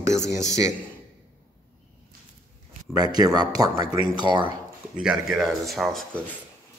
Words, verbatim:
Busy and shit. Back here where I parked my green car. We gotta get out of this house because